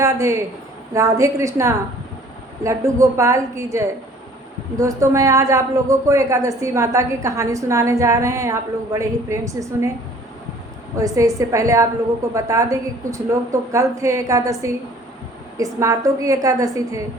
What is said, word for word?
राधे राधे कृष्णा, लड्डू गोपाल की जय। दोस्तों, मैं आज आप लोगों को एकादशी माता की कहानी सुनाने जा रहे हैं। आप लोग बड़े ही प्रेम से सुने। वैसे इससे पहले आप लोगों को बता दें कि कुछ लोग तो कल थे एकादशी, इस मातों की एकादशी थे।